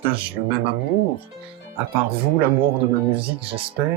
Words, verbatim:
partage le même amour. À part vous, l'amour de ma musique, j'espère.